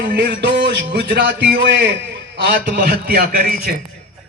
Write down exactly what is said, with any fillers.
નિર્દોષ ગુજરાતીઓએ આત્મહત્યા કરી છે।